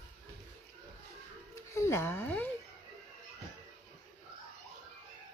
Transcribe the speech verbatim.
Hello.